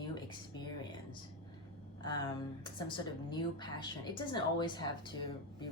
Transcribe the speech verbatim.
new experience, um, some sort of new passion. It doesn't always have to be